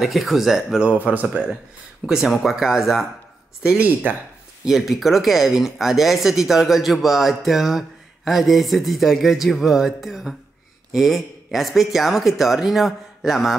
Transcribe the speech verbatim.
E che cos'è? Ve lo farò sapere. Comunque siamo qua a casa Stelita, io e il piccolo Kevin. Adesso ti tolgo il giubbotto. Adesso ti tolgo il giubbotto. E, e aspettiamo che tornino la mamma